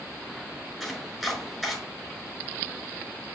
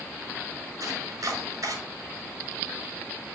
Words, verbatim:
(no speech)